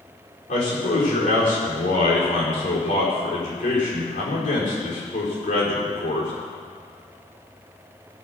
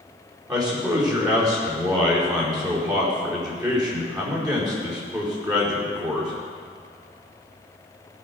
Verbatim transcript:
I suppose you're asking why, if I'm so hot for education, I'm against this postgraduate course.